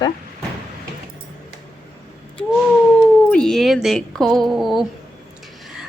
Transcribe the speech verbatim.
একটা। ও ये देखो